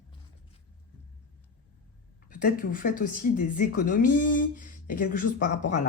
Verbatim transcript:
Peut-être que vous faites aussi des économies, il y a quelque chose par rapport à